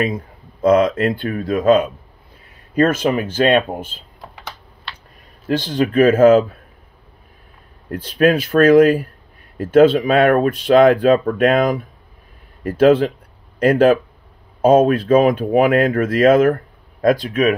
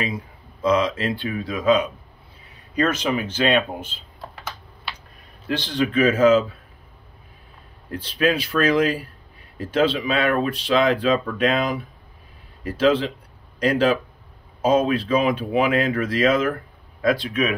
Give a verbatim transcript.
uh, into the hub. Here are some examples. This is a good hub. It spins freely. It doesn't matter which side's up or down. It doesn't end up always going to one end or the other. That's a good